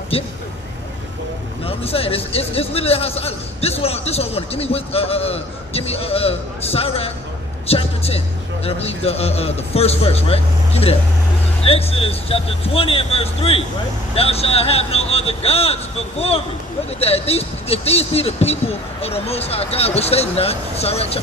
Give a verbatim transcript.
Yeah. No, I'm just saying. It's it's, it's literally how. This is what I, this is what I wanted. Give me with uh, uh give me uh, uh Sirach chapter ten, and I believe the uh, uh the first verse, right? Give me that. Exodus chapter twenty and verse three. Right. Thou shalt have no other gods before me. Look at that. These if these be the people of the Most High God, which they not. Sirach chapter